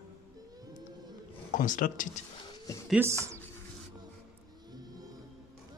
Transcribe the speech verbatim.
construct it like this.